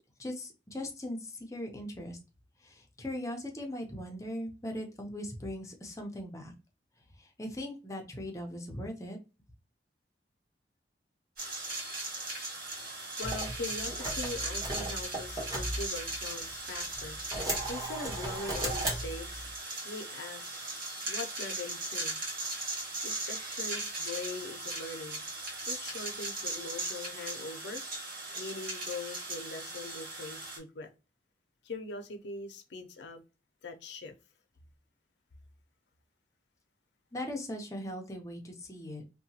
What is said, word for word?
Just, just sincere interest. Curiosity might wander, but it always brings something back. I think that trade off is worth it. While curiosity also helps us improve ourselves faster, instead of dwelling on mistakes, we ask, what led them to? It turns blame into learning. It shortens the emotional hangover, meaning goes when lessons replace regret. Curiosity speeds up that shift. That is such a healthy way to see it.